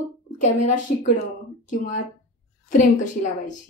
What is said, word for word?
camera शिकणं किंवा frame कशी लावायची